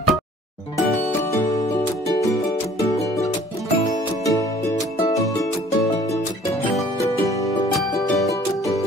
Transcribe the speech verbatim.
(no speech)